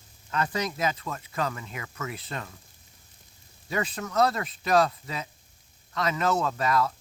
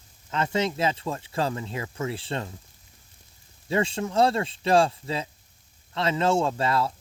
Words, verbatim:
I think that's what's coming here pretty soon. There's some other stuff that I know about